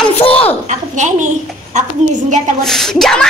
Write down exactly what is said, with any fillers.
Langsung. Aku punya ini. Aku punya senjata buat. Jangan